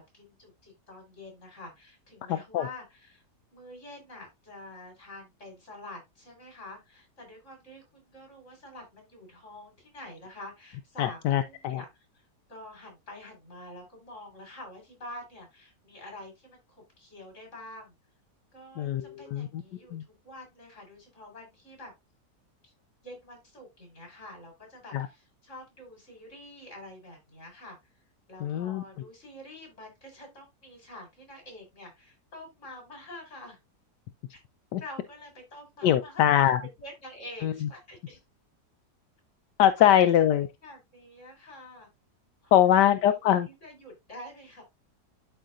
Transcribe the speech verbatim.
กินจุกจิกตอนเย็นน่ะค่ะ ถึงคแรม้ว่า ผม มื้อเย็นน่ะจะทานเป็นสลัด ใช่ไหมคะ แต่ด้วยความที่คุณก็รู้ว่า สลัดมันอยู่ท้องที่ไหนล่ะคะ สอา าม ใช่ ทุ่มเนี่ย ก็หันไปหันมา แล้วก็มองแล้วค่ะว่า ที่บ้านเนี่ยมีอะไรที่มันขบเคี้ยวได้บ้าง ก็อืจะเป็นอย่างงี้อยู่ม ทุกวันเลยค่ะ โดยเฉพาะวันที่แบบ เย็นวันศุกร์ อย่างเงี้ยค่ะ เราก็จะแบบครับ ชอบดูซีรีส์ อะไรแบบเนี้ยค่ะ แล้อืวพอดูม ซีรีส์มันก็จะต้องมีฉากที่นางเอกเนี่ยต้มมาม่าค่ะ เราก็เลยไปต้มมหาิวม่าตากินม เป็นเพื่อนนางเอก ใชอืม ่ เข้าใจมันก็เลย จะเป็นแบบนี้อะค่ะ เพราะว่าดพอจะ้วยความ พอที่จะหยุดได้ไหมคะ?